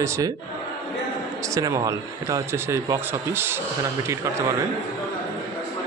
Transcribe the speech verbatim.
এসে cinema hall, এটা হচ্ছে সেই বক্স অফিস, এখানে আপনি টিকিট কাটতে পারবেন।